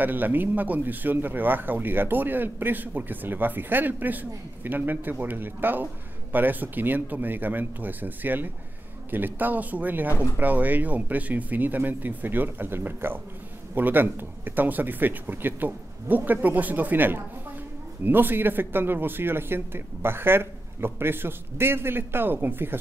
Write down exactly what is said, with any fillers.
en la misma condición de rebaja obligatoria del precio, porque se les va a fijar el precio finalmente por el Estado para esos quinientos medicamentos esenciales que el Estado a su vez les ha comprado a ellos a un precio infinitamente inferior al del mercado. Por lo tanto, estamos satisfechos porque esto busca el propósito final: no seguir afectando el bolsillo de la gente, bajar los precios desde el Estado con fijación